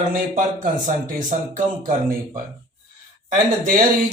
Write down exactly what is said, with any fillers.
करने पर, कंसंट्रेशन कम करने पर, एंड देयर इज